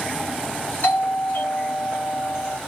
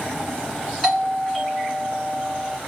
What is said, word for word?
(no speech)